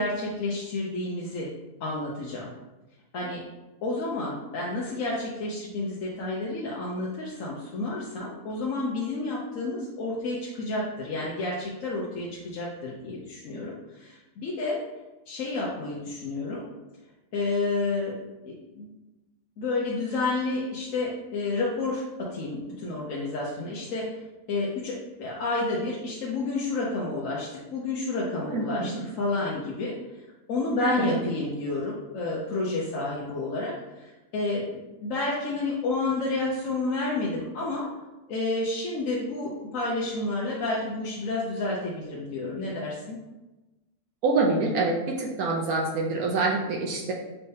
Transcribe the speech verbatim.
gerçekleştirdiğimizi anlatacağım. Hani, o zaman ben nasıl gerçekleştirdiğimiz detaylarıyla anlatırsam, sunarsam o zaman bizim yaptığımız ortaya çıkacaktır. Yani gerçekler ortaya çıkacaktır diye düşünüyorum. Bir de şey yapmayı düşünüyorum. Eee, böyle düzenli, işte, eee, rapor atayım bütün organizasyona. İşte, eee, üç ayda bir, işte, bugün şu rakama ulaştık, bugün şu rakama Hı hı. ulaştık falan gibi. Onu ben Evet. yapayım diyorum, eee, proje sahibi olarak. Eee, belki, hani, o anda reaksiyon vermedim ama, eee, şimdi bu paylaşımlarla belki bu işi biraz düzeltebilirim diyorum. Ne dersin? Olabilir, evet, bir tık daha düzeltilebilir. Özellikle, işte